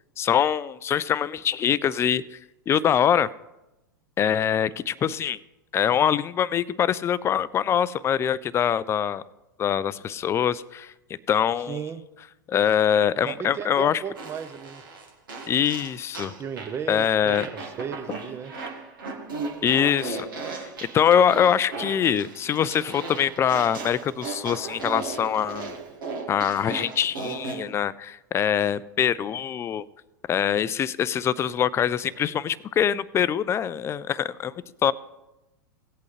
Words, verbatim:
São, são extremamente ricas e, e o da hora é que, tipo assim, é uma língua meio que parecida com a, com a nossa, a maioria aqui da, da- da- das pessoas. Então, Sim, é, dá pra é- é- entender eu um acho pouco mais ali, né? isso, E o inglês, tem o é, francês ali, né? isso. Então, eu, eu acho que se você for também para América do Sul, assim, em relação a, a Argentina, é, Peru, é, esses, esses outros locais, assim, principalmente porque no Peru, né, é, é é muito top.